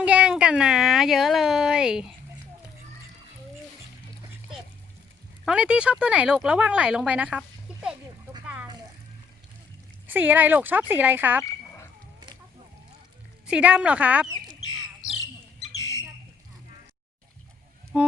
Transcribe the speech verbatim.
แย่งกันนะเยอะเลยน้องลิตี้ชอบตัวไหนลูกระวังไหลลงไปนะครับที่เป็ดอยู่ตรงกลางเลยสีอะไรลูกชอบสีอะไรครับสีดำเหรอครับ